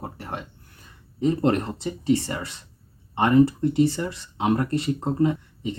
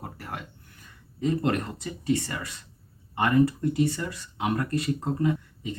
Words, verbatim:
করতে হয়। এরপরে হচ্ছে টিচার্স। Aren't we teachers? আমরা কি শিক্ষক না?